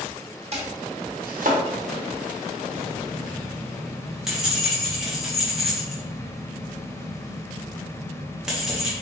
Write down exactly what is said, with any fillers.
(no speech)